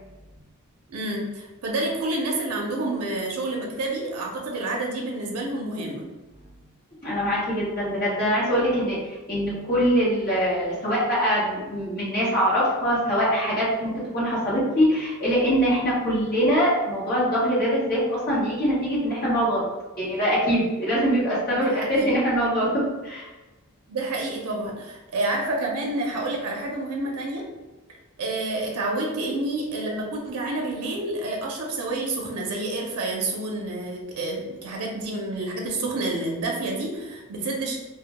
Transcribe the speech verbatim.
إمم، فده لكل الناس اللي عندهم آه، شغل مكتبي، أعتقد العادة دي بالنسبة لهم مهمة. انا معاكي جدا بجد. انا عايزه اقول لك ان ان كل ال- سواء بقى من ناس اعرفها، سواء حاجات ممكن تكون حصلت لي، الا ان احنا كلنا موضوع الظهر ده بالذات اصلا بيجي نتيجه ان احنا بنقعد غلط. يعني ده اكيد لازم بيبقى السبب ده الاساسي ان حقيقي. احنا بنقعد غلط. ده حقيقي طبعًا. آآ عارفة كمان هاقول لِك على حاجة مهمة تانية، آآ اتعودت إني لمّا كنت جعانة بالليل آآ أشرب سوائل سخنة زي قرفة، ينسون، آآ ك الحاجات دي من الحاجات السخنة الدافية دي بتسد